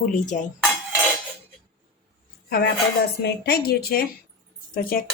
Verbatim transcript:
ફૂલી જાય. હવે આપણે દસ મિનિટ થઈ ગયું છે તો ચેક